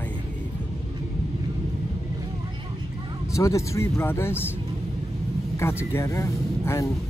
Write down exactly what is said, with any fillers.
So the three brothers got together and